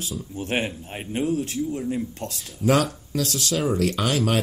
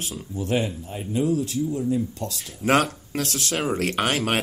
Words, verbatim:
Well then, I'd know that you were an imposter. Not necessarily. I might